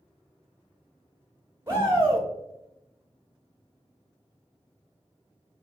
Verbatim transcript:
Woo!